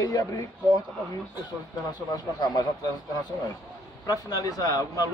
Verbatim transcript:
E abrir porta para vir pessoas internacionais para cá, mais atletas internacionais. Para finalizar, alguma